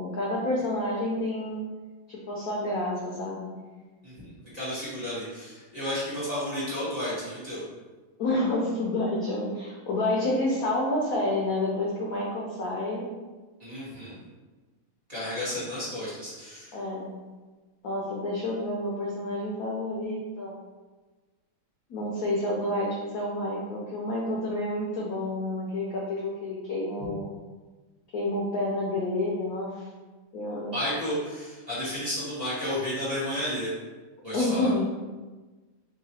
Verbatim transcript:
Cada personagem tem, tipo, a sua graça, sabe? Uhum. Cada figura ali. Eu acho que meu favorito é o Dwight, e o teu? Nossa, o Dwight, é- o Dwight ele salva a série, né? Depois que o Michael sai, Uhum. Carrega a série nas costas. é, nossa, deixa eu ver o meu personagem favorito. Não sei se é o Dwight ou se é o Michael, que o Michael também é muito bom, né? Naquele capítulo que ele queima o, queima o pé na grelha, nossa senhora. Michael, a definição do Michael é o rei da vergonha alheia. Gosto de falar.